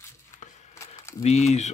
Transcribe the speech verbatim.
These